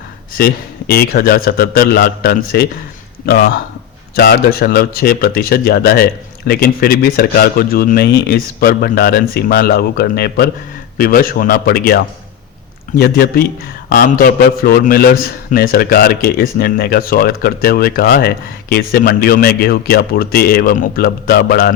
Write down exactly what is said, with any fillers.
से एक हज़ार सतहत्तर लाख टन से चार दशमलव छः प्रतिशत ज़्यादा है। लेकिन फिर भी सरकार को जून में ही इस पर भंडारण सीमा लागू करने पर विवश होना पड़ गया। यद्यपि आमतौर पर फ्लोर मिलर्स ने सरकार के इस निर्णय का स्वागत करते हुए कहा है कि इससे मंडियों में गेहूं की आपूर्ति एवं उपलब्धता बढ़ाने